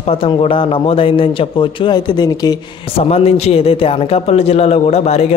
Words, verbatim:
వర్షపాతం కూడా నమోదైందని చెప్పవచ్చు. అయితే దీనికి సంబంధించి ఏదైతే అనకాపల్లి జిల్లాలో కూడా భారీగా